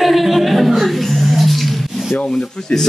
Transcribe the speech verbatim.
야, 문제 풀 수 있어?